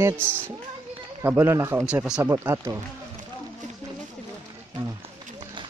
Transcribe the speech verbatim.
It's kabalo na kaunsay pasabot ato. six minutes ago. Oh.